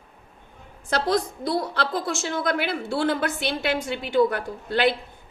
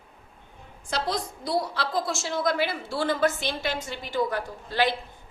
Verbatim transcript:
suppose दो आपको question होगा मैडम दो नंबर सेम टाइम्स रिपीट होगा तो, लाइक